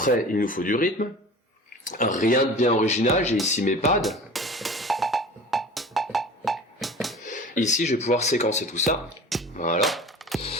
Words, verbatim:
Après, il nous faut du rythme. Rien de bien original, j'ai ici mes pads. Ici, je vais pouvoir séquencer tout ça. Voilà.